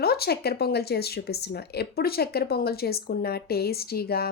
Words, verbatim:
లో చక్కెర పొంగల్ చేసి చూపిస్తున్నా. ఎప్పుడు చక్కెర పొంగల్ చేసుకున్నా టేస్టీగా